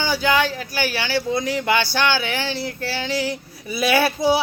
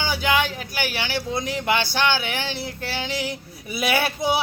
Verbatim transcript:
જાય એટલે યણી બોની ભાષા રહેણી કેણી લહેકો